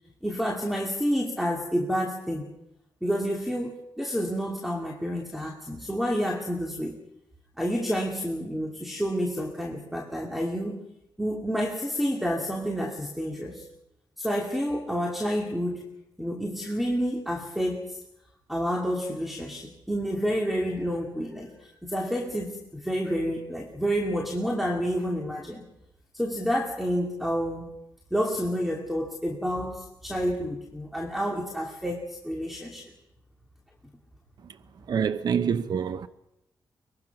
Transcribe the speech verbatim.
In fact, you might see it as a bad thing because you feel this is not how my parents are acting. So why are you acting this way? Are you trying to, you know, to show me some kind of pattern? Are you, you might see it as something that is dangerous. So I feel our childhood, you know, it really affects our adult relationship in a very, very long way. Like it affects it very, very, like very much, more than we even imagine. So to that end, I'll love to know your thoughts about childhood, you know, and how it affects relationship. All right, thank you for